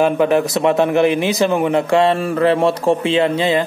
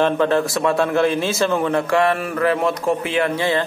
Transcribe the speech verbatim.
Dan pada kesempatan kali ini saya menggunakan remote kopiannya ya.